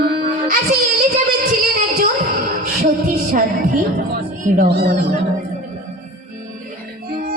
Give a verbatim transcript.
আচ্ছা, এলিজাবেথ ছিলেন একজন সতী সাধ্বী রমণী।